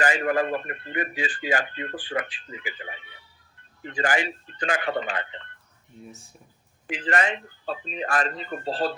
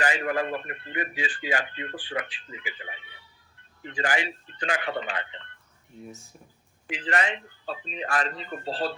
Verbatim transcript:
Israel वाला वो अपने पूरे देश के यात्रियों को सुरक्षित लेकर चला गया। इजराइल इतना खतरनाक है। Yes sir. इजराइल अपनी आर्मी को बहुत